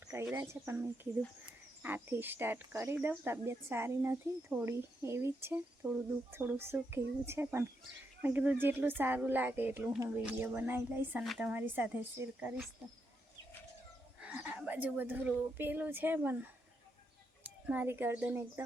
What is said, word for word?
કર્યા છે, પણ મેં કીધું આથી સ્ટાર્ટ કરી દઉં. તબિયત સારી નથી, થોડી એવી જ છે, થોડું દુઃખ થોડું સુખ એવું છે, પણ મેં કીધું જેટલું સારું લાગે એટલું હું વિડીયો બનાવી લઈશ અને તમારી સાથે શેર કરીશ. તો આ બાજુ બધું રોપેલું છે, પણ મારી ગરદન એકદમ